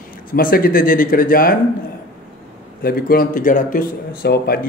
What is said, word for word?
Semasa kita jadi kerajaan, lebih kurang tiga ratus sawah padi